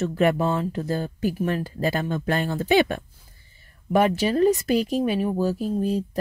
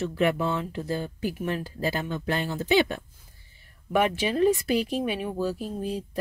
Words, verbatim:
to grab on to the pigment that I'm applying on the paper. But generally speaking, when you're working with